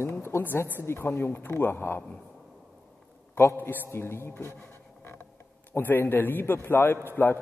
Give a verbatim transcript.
sind und Sätze, die Konjunktur haben. Gott ist die Liebe und wer in der Liebe bleibt, bleibt